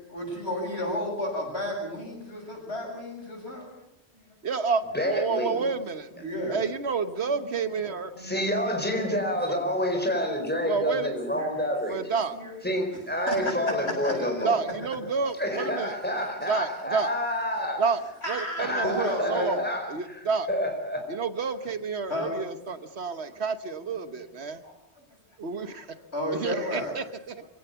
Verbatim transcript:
What, you gonna eat a whole a bag of wings or something? Bat wings or something? Yeah, uh, whoa, whoa, wait a minute. Yeah. Hey, you know, Gov came in here. See, y'all Gentiles are always trying to drag well, us in the wrong direction. Doc. See, I ain't falling for it. Doc, you know, Gov, wait a minute. Doc, Doc, Doc, wait, wait a minute. Hold on. Doc, you know, Gov came in here earlier and started to sound like Kachi a little bit, man. We, oh, yeah.